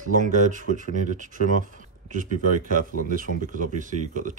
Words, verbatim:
long edge which we needed to trim off. Just be very careful on this one because obviously you've got the